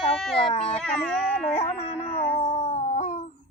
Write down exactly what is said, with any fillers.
tao quả cái này lời hao na nó